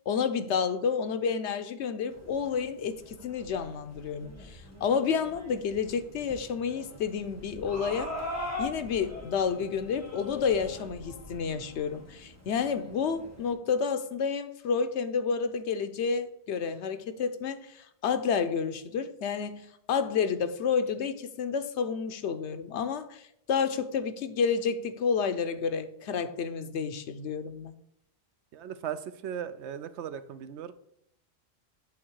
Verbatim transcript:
Ona bir dalga, ona bir enerji gönderip o olayın etkisini canlandırıyorum. Ama bir yandan da gelecekte yaşamayı istediğim bir olaya yine bir dalga gönderip onu da yaşama hissini yaşıyorum. Yani bu noktada aslında hem Freud hem de bu arada geleceğe göre hareket etme Adler görüşüdür. Yani Adler'i de Freud'u da ikisini de savunmuş oluyorum. Ama daha çok tabii ki gelecekteki olaylara göre karakterimiz değişir diyorum ben. Yani felsefeye e, ne kadar yakın bilmiyorum.